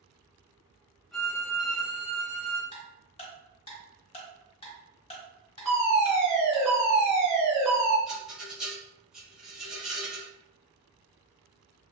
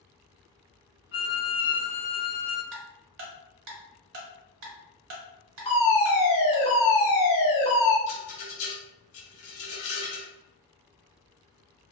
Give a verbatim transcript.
(no speech)